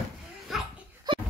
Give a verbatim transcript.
はい